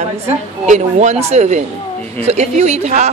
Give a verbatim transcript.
in one serving. Mm-hmm. So if you eat half